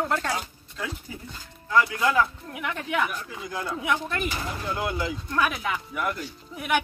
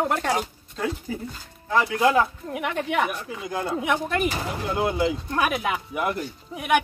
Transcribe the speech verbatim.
barka dai. Kai? A bigala. Ina gajiya. Ya aka bigala. Ya kokari. Ya wallahi. Madalla. Ya aka yi.